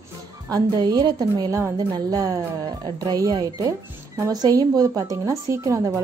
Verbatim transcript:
அந்த ஈரத்தன்மையெல்லாம் வந்து நல்லா ட்ரை ஆகிட்டு நம்ம செய்யும்போது பார்த்திங்கன்னா சீக்கிரம் அந்த